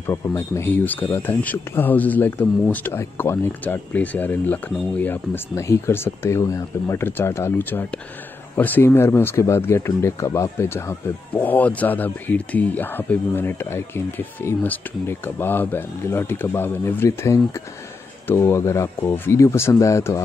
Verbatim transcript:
Proper mic नहीं use कर रहा था। And Shukla house is like the most iconic chaat place यार इन लखनऊ, ये आप मिस नहीं कर सकते हो। यहाँ पे मटर चाट, आलू चाट, और सेम यार मैं उसके बाद गया टुंडे कबाब पे, जहाँ पे बहुत ज़्यादा भीड़ थी। यहाँ पे भी मैंने ट्राई किया इनके famous Tunday kebab and galouti kebab and everything. तो अगर आपको वीडियो पसंद आया तो